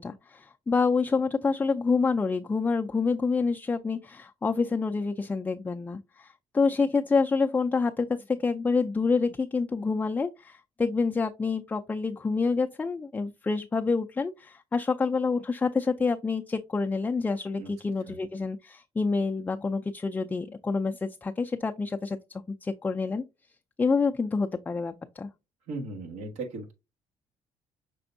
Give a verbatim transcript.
টা বা ওই সময়টা তো আসলে ঘুমানোরই। ঘুমার ঘুমিয়ে, ঘুমিয়ে নিশ্চয়ই আপনি অফিসের নোটিফিকেশন দেখবেন না। তো সেক্ষেত্রে আসলে ফোনটা হাতের কাছ থেকে একবারে দূরে রেখেই কিন্তু ঘুমালে দেখবেন যে আপনি প্রপারলি ঘুমিয়েও গেছেন, এ ফ্রেশ ভাবে উঠলেন। আর সকালবেলা উঠার সাথে সাথেই আপনি চেক করে নিলেন যে আসলে কি, কি আচ্ছা, আচ্ছা। নোটিফিকেশন, ইমেইল বা কোনো কিছু যদি কোনো মেসেজ থাকে সেটা আপনি সাথে, সাথে যখন চেক করে নিলেন। এভাবেও কিন্তু হতে পারে ব্যাপারটা। হুম, হুম, হুম। এটা কিন্তু